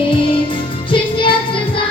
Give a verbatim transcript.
Czy serce